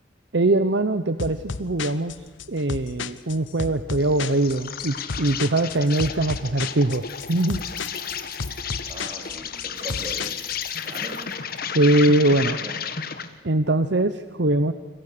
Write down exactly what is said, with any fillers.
Hey hermano, ¿te parece si jugamos eh, un juego? Estoy aburrido y, y tú sabes que a mí me gustan los acertijos. Sí, bueno, entonces juguemos